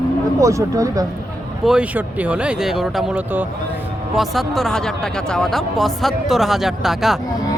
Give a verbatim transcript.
পঁয়ষট্টি হলে পঁয়ষট্টি হলে এই যে গরুটা মূলত পঁচাত্তর হাজার টাকা চাওয়া দাম, পঁচাত্তর হাজার টাকা।